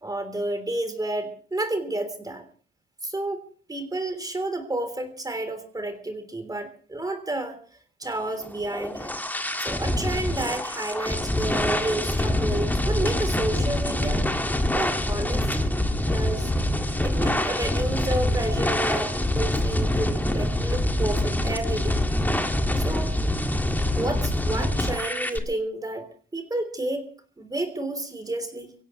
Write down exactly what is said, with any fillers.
or the days where nothing gets done. So people show the perfect side of productivity but not the chaos behind it. So a trend that highlights the real struggles would make a social media more honest, plus it would reduce the pressure that people feel to look perfect every day. So what's one trend you think that people take way too seriously?